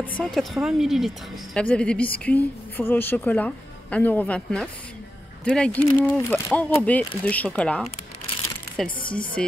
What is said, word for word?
quatre cent quatre-vingts millilitres. Là, vous avez des biscuits fourrés au chocolat, un euro vingt-neuf. De la guimauve enrobée de chocolat. Celle-ci, c'est